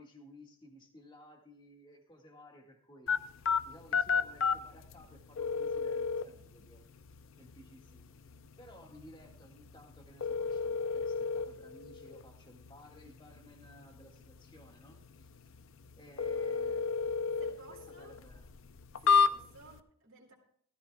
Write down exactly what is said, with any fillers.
whisky, distillati e cose varie, per cui diciamo che se uno vuole fare a capo e fare cose semplicissime, però mi diverto ogni tanto, che ne so, faccio tra amici, io faccio il bar, il barman della situazione, no? E... se posso, se posso